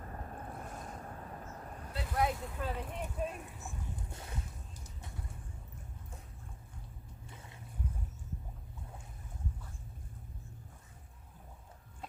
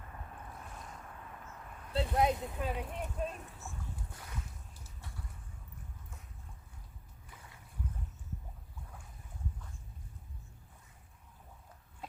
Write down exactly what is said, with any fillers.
Big waves are further here too.